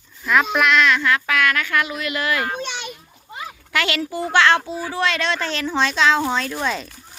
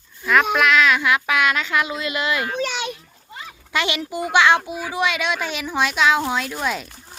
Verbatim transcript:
หาปลาหาปลานะคะลุยเลยถ้าเห็นปูก็เอาปูด้วยเด้อถ้าเห็นหอยก็เอาหอยด้วย